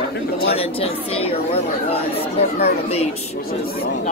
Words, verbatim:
The one in Tennessee or wherever it was, Myrtle Beach.